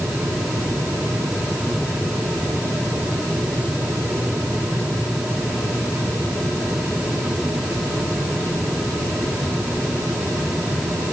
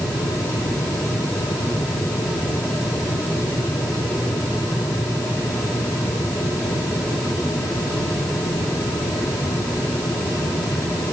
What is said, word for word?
(no speech)